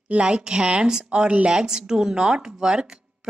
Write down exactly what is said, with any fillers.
like hands or legs do not work